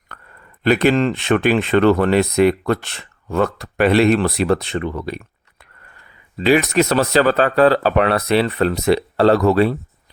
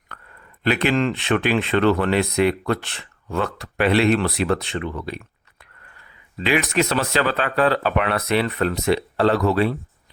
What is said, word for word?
लेकिन शूटिंग शुरू होने से कुछ वक्त पहले ही मुसीबत शुरू हो गई। डेट्स की समस्या बताकर अपर्णा सेन फिल्म से अलग हो गईं।